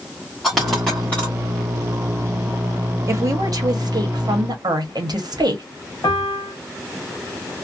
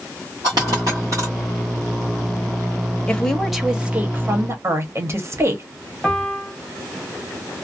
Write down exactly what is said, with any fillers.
If we were to escape from the Earth into space,